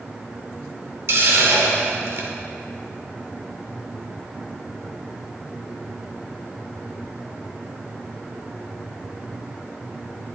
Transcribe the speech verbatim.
(no speech)